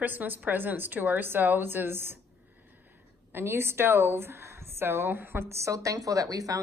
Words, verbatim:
Christmas presents to ourselves is a new stove. So we're so thankful that we found